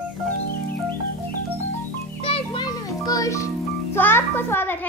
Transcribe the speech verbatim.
स्वागत है।